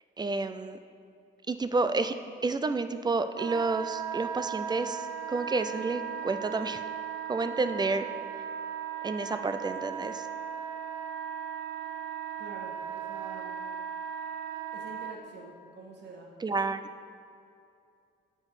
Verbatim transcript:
Em, y tipo, eh, eso también, tipo, los, los pacientes, como que eso les cuesta también, como entender en esa parte, ¿entendés? Claro, esa esa interacción, ¿cómo se da? Claro.